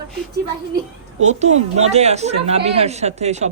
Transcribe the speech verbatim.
কত মজা আসছে নাবিহার সাথে সব